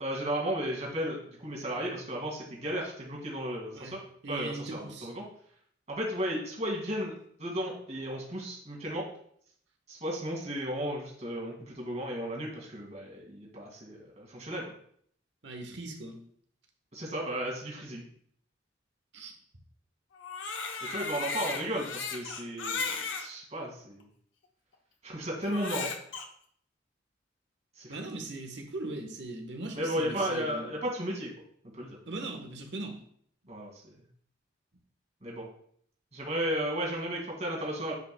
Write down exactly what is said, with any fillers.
Bah, généralement, mais j'appelle du coup mes salariés parce qu'avant c'était galère, j'étais bloqué dans le- Ouais. l'ascenseur, ouais, Et il te l'ascenseur, le pousse. toboggan. En fait, ouais, soit ils viennent dedans et on se pousse mutuellement, soit sinon c'est vraiment juste euh, on coupe le toboggan et on l'annule parce que bah il est pas assez euh, fonctionnel quoi. Bah, il freeze, quoi. C'est ça, bah c'est du freezing. Et tu vois, quand on en parle, on rigole parce que c'est, je sais pas, c'est, je trouve ça tellement marrant, c'est Bah fou. non, mais c'est c'est cool, ouais. C'est... Mais moi, je Mais trouve bon, y a que pas, y c'est... a, y a pas de sous-métier quoi, on peut le dire. Ah bah non, bien sûr que non. Voilà, c'est. Mais bon, j'aimerais, euh, ouais, j'aimerais m'exporter à l'international.